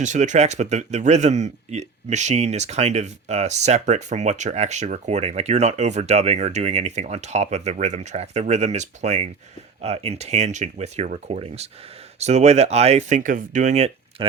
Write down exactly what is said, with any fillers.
to the tracks, but the, the rhythm machine is kind of uh, separate from what you're actually recording. Like, you're not overdubbing or doing anything on top of the rhythm track. The rhythm is playing uh, in tangent with your recordings. So the way that I think of doing it, and